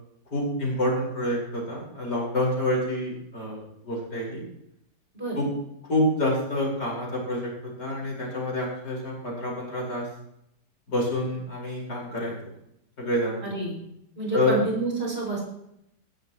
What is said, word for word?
खूप important project होता. अ, लॉकडाऊनच्या वेळची अ, गोष्ट आहे ही. बरं. खूप, खूप जास्त कामाचा प्रोजेक्ट होता आणि त्याच्यामध्ये अक्षरशः पंधरा पंधरा तास बसून आम्ही काम करायचो सगळेजण. अरे! म्हणजे तर कंटिन्युअस असं बस